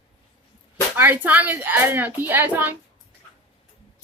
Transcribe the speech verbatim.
All right, time is adding up. Can you add time?